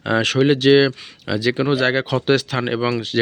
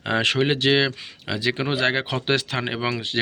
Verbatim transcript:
শরীরের যে যে কোনো জায়গায় ক্ষতস্থান এবং